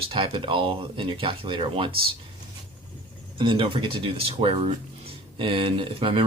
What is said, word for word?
just type it all in your calculator at once. And then don't forget to do the square root. And if my memory